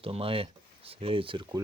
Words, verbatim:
то має свою циркуляцію.